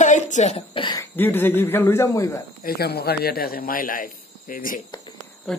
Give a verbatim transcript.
আচ্ছা গিফট আছে গিফট খান লৈ যাম মই এবাৰ এই কাম কৰ ইয়াতে আছে মাই লাইফ এই যে